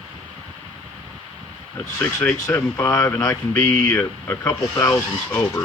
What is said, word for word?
That's six eight seven five, and I can be a, a couple thousandths over.